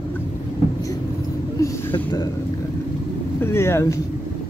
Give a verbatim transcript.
Lihat.